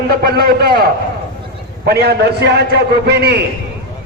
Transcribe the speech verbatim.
पडलं होतं, पण या नरसिंहाच्या कृपेने